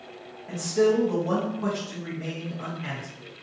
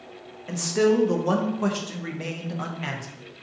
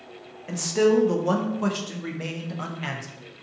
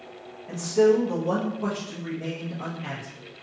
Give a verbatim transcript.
And still the one question remained unanswered.